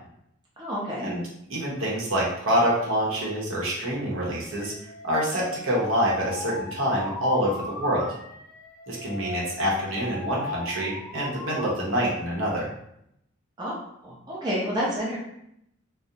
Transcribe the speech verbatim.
Oh, okay. And even things like product launches or streaming releases are set to go live at a certain time all over the world. This can mean it's afternoon in one country and the middle of the night in another. Oh, okay. Well, that's inter-